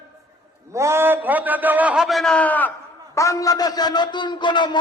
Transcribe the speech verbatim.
Mob হতে দেওয়া হবে না। বাংলাদেশে নতুন কোন